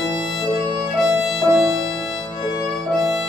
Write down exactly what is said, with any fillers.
(no speech)